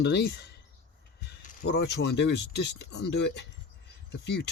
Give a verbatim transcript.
underneath. What I try and do is just undo it a few